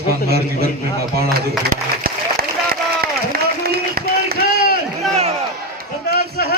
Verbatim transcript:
खानदार की गर्भ में पाना जिंदाबाद।